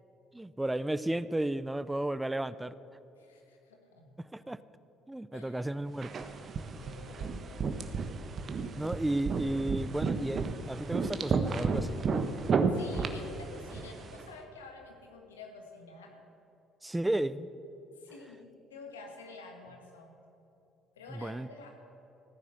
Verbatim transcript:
Por ahí me siento y no me puedo volver a levantar. Me toca hacerme el muerto. No, y, y bueno, ¿y a ti te gusta cocinar o algo así? Sí, me gusta cocinar. De hecho, sabes que ahora me tengo que ir a cocinar. Sí. Sí, tengo que hacer el almuerzo. Pero bueno, Bueno, después